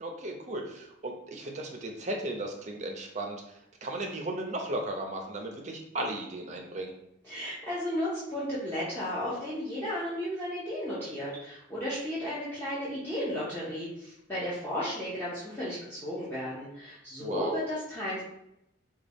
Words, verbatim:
Okay, cool. Und ich finde das mit den Zetteln, das klingt entspannt. Wie kann man denn die Runde noch lockerer machen, damit wirklich alle Ideen einbringen? Also nutzt bunte Blätter, auf denen jeder anonym seine Ideen notiert. Oder spielt eine kleine Ideenlotterie, bei der Vorschläge dann zufällig gezogen werden. So Wow. wird das Teilen